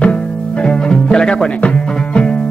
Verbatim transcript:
kɛlɛkɛ kɔnɛ